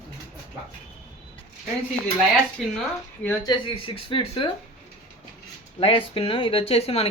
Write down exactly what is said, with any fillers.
Friends ఇది Laya spin, ఇది వచ్చేసి సిక్స్ ఫీట్స్ లయా స్పిన్. ఇది వచ్చేసి మనకి